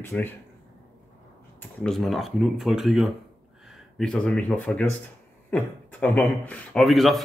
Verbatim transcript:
Gibt's nicht. Mal gucken, dass ich meine acht Minuten voll kriege. Nicht, dass ihr mich noch vergesst. Aber wie gesagt,